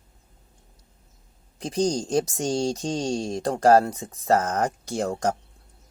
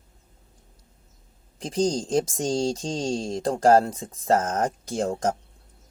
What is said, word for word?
พี่ๆ เอฟ ซี ที่ต้องการศึกษาเกี่ยวกับ